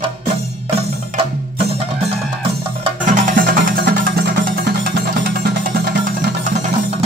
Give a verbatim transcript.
(no speech)